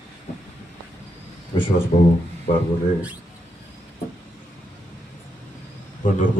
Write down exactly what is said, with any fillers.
विश्वासभाऊ बारगोले, Pandharpur